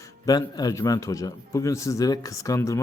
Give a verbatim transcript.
Ben Ercüment Hoca. Bugün sizlere kıskandırma